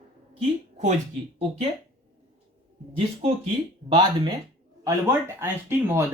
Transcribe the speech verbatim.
की खोज की। ओके, जिसको कि बाद में अल्बर्ट आइंस्टीन महोदय